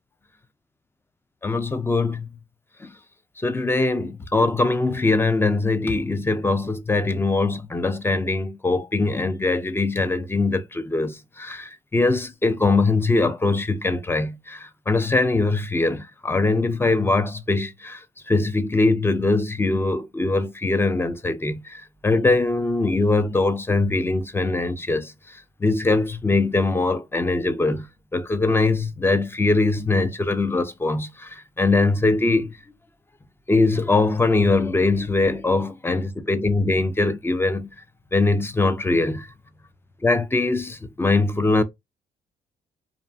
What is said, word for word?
I'm also good. So, today, overcoming fear and anxiety is a process that involves understanding, coping, and gradually challenging the triggers. Here's a comprehensive approach you can try. Understand your fear. Identify what spe- specifically triggers you, your fear and anxiety. Write down your thoughts and feelings when anxious. This helps make them more manageable. Recognize that fear is natural response and anxiety is often your brain's way of anticipating danger even when it's not real. Practice mindfulness